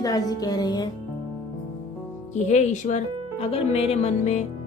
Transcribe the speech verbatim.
दास जी कह रहे हैं कि हे ईश्वर, अगर मेरे मन में